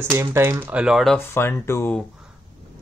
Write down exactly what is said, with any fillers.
the same time a lot of fun to